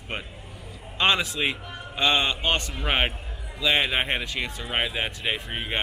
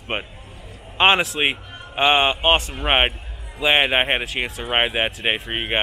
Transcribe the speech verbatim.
But honestly, uh, awesome ride. Glad I had a chance to ride that today for you guys.